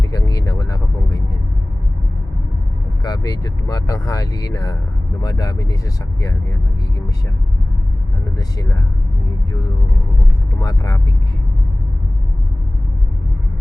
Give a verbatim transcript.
Kanina wala pa pong ganyan. Pagka medyo tumatanghali na, dumadami na yung sasakyan, yan, nagiging masya ano na sila, medyo tumatraffic.